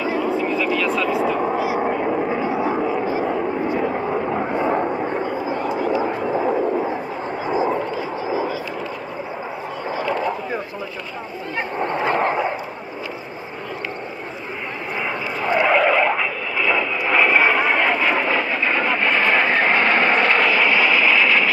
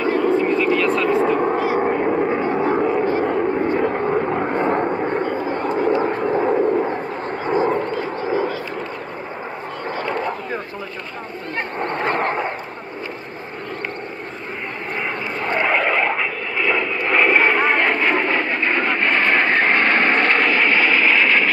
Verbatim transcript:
Z tymi zawijasami z tyłu. Dopiero co leciał.